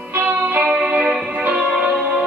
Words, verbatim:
(no speech)